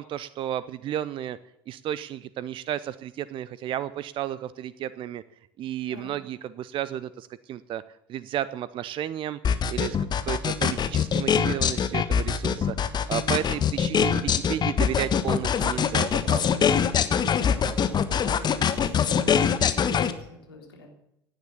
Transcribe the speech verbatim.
то, что определенные источники там не считаются авторитетными, хотя я бы почитал их авторитетными, и Так. многие как бы связывают это с каким-то предвзятым отношением или с какой-то политической мотивированностью этого ресурса. А, по этой причине Википедии доверять полностью нельзя. Твой взгляд.